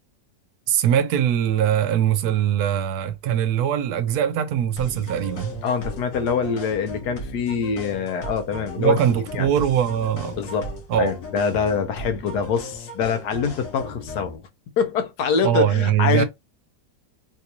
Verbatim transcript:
سمعت ال- المسل كان اللي هو الأجزاء بتاعت المسلسل تقريبا. اه انت سمعت اللي هو اللي اللي كان فيه اه آه، تمام، اللي اللي هو هو كان الجديد يعني. دكتور و بالظبط ايوه، اه ده ده بحبه ده. بص ده انا اتعلمت الطبخ في السوا اتعلمت اه يعني عايش. ده